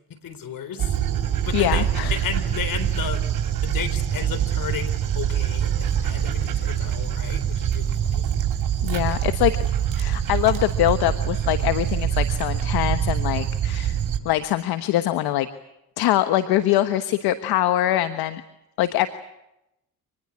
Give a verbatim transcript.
make things worse. But then yeah. they, they end, they end the, the day just ends up turning okay, and everything turns out alright, which is really cool. Yeah, it's like, I love the build up with like everything is like so intense and like, like sometimes she doesn't want to like tell, like reveal her secret power, and then like every